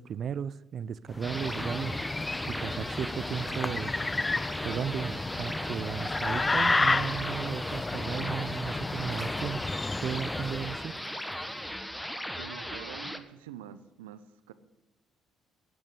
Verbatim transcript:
primeros en descargarlo y jugarlo y pasar cierto tiempo jugando, aunque hasta ahorita no lo he descargado, no sé cómo lo puedo entender así. Más, más